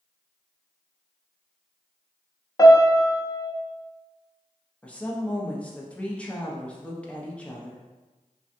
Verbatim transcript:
For some moments the three travelers looked at each other.